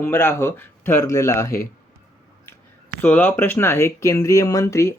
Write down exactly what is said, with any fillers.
गुमराह ठरलेला आहे. सोळावा प्रश्न आहे, केंद्रीय मंत्री